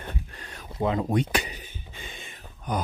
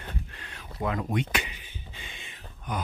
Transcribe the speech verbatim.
one week.